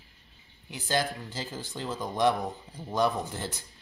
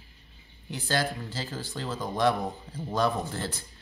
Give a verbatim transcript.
He sat there meticulously with a level and leveled it.